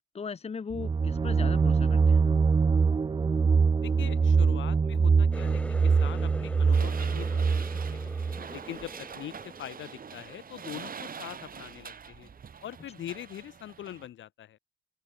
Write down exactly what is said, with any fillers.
तो ऐसे में वो किस पर ज़्यादा भरोसा करते हैं? देखिए, शुरुआत में होता क्या है कि किसान अपने अनुभव से शुरू करते हैं, लेकिन जब तकनीक से फायदा दिखता है तो दोनों को साथ अपनाने लगते हैं और फिर धीरे धीरे संतुलन बन जाता है।